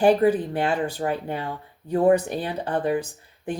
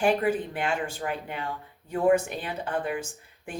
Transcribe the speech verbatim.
Integrity matters right now, yours and others. The